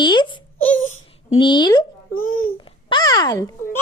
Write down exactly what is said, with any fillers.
is Neel Pal.